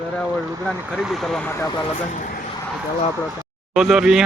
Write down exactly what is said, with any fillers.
વેરાવળ લુગડાની ખરીદી કરવા માટે આપણા લગ્ન ચાલો આપણો